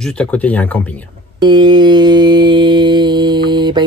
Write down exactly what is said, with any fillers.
Juste à côté, il y a un camping. Et...